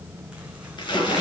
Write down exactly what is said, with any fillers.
(no speech)